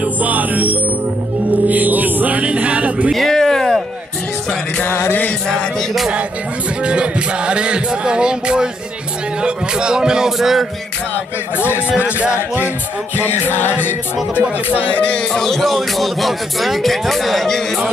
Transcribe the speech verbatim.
water. Just learning how to breathe. Yeah. She's running out in, out in, out in. Pick it up about it. Got the homeboys performing over there. Over here, Jack one. I'm, I'm can't hide it. Motherfucking fight it. I'm rolling for the fucking thing. You can't deny it.